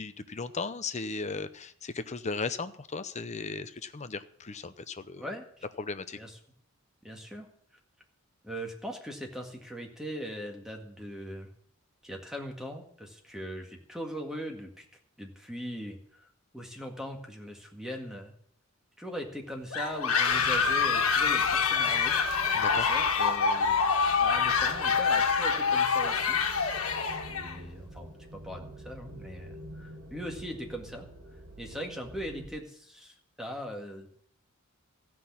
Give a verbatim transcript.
depuis longtemps? C'est, heu, c'est quelque chose de récent pour toi? C'est est-ce que tu peux m'en dire plus, en fait, sur le Ouais, la problématique? bien su bien sûr. Heu, je pense que cette insécurité, elle date de d'il y a très longtemps parce que j'ai toujours eu depuis depuis aussi longtemps que je me souvienne, heu, j'ai toujours été comme ça où j'envisageais, heu, toujours le pire scénario. Donc c'est D'accord. vrai que, heu, paradoxalement, mon père a toujours été comme ça aussi et enfin, c'est pas paradoxal, hein, mais, heu, lui aussi était comme ça et c'est vrai que j'ai un peu hérité de ça, heu